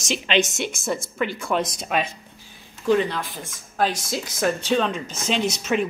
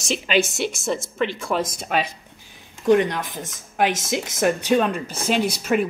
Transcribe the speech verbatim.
A six, that's pretty close to A, good enough as A six, so the two hundred percent is pretty